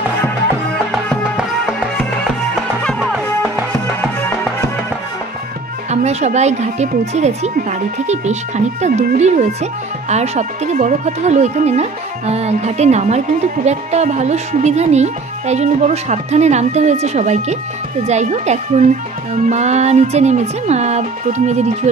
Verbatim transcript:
আমরা সবাই ঘাটে পৌঁছে গেছি। বাড়ি থেকে বেশ খানিকটা দূরই রয়েছে। আর সবথেকে বড় কথা হলো এখানে না ঘাটে নামার কিন্তু খুব একটা ভালো সুবিধা নেই, তাই জন্য বড় সাবধানে নামতে হয়েছে সবাইকে। তো যাই হোক, এখন মা নিচে নেমেছে। মা প্রথমে যে রিচুয়াল